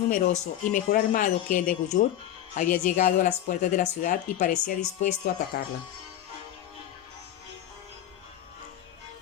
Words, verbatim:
numeroso y mejor armado que el de Guyur, había llegado a las puertas de la ciudad y parecía dispuesto a atacarla.